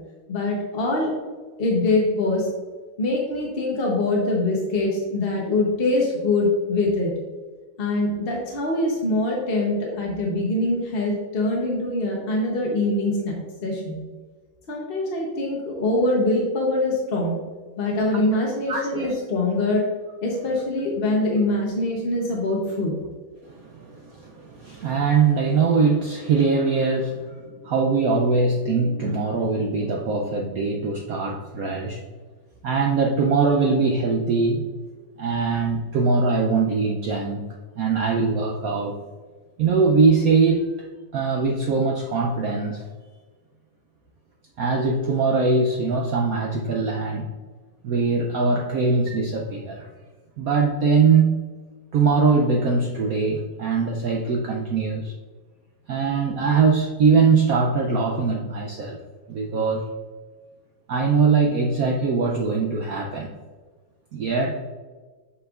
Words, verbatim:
but all it did was make me think about the biscuits that would taste good with it. And that's how a small attempt at the beginning health turned into a, another evening snack session. Sometimes I think our willpower is strong, but our imagination is stronger, especially when the imagination is about food. And I know it's hilarious how we always think tomorrow will be the perfect day to start fresh, and that tomorrow will be healthy, and tomorrow I won't eat junk, and I will work out. You know, we say it uh, with so much confidence, as if tomorrow is, you know, some magical land where our cravings disappear. But then tomorrow it becomes today, and the cycle continues. And I have s- even started laughing at myself because I know like exactly what's going to happen. Yet